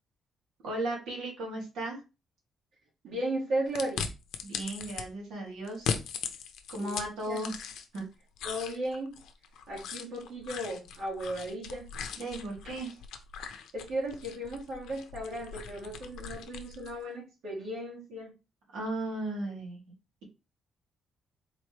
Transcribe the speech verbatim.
Hola Pili, ¿cómo está? Bien, ¿y usted, Glory? Bien, gracias a Dios. ¿Cómo va todo? Dicha, todo bien. Aquí un poquillo ahuevadilla. ¿De por qué? Es que ahora que fuimos a un restaurante, pero no, tu- no tuvimos una buena experiencia. Ay,